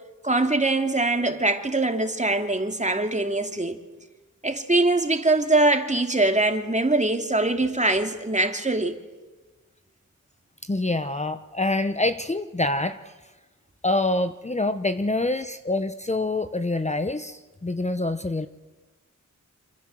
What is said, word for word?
confidence, and practical understanding simultaneously. Experience becomes the teacher, and memory solidifies naturally. Yeah, and I think that uh, you know beginners also realize beginners also realize